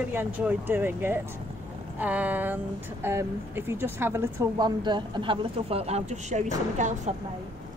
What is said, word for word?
Really enjoyed doing it, and um, if you just have a little wander and have a little photo, I'll just show you something else I've made.